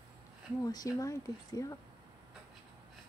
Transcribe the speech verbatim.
もうおしまいですよ。